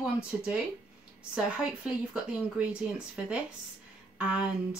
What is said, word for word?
one to do. So hopefully you've got the ingredients for this, and